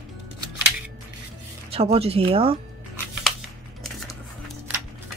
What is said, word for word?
접어주세요.